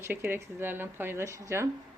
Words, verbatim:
çekerek sizlerle paylaşacağım.